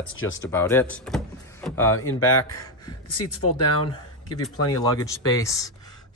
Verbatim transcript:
That's just about it. Uh, in back, the seats fold down, give you plenty of luggage space.